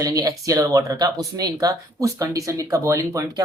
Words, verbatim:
चलेंगे एक्सीएल और वाटर का, उसमें इनका उस कंडीशन में इनका बॉइलिंग पॉइंट क्या